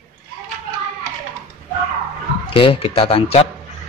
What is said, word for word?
Oke, kita tancap.